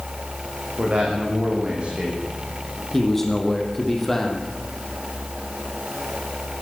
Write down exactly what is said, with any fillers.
for that memorial landscape. He was nowhere to be found.